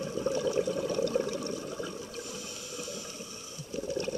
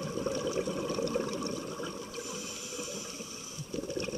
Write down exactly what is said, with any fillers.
(no speech)